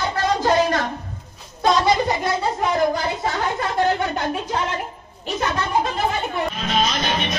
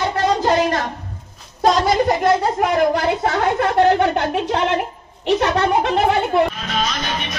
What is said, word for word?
కార్యక్రమం జరిగిన common fertilisers వారు వారి సహాయ సహకారాలు మనకు అందించాలని ఈ సభాముఖంగా వాళ్ళకి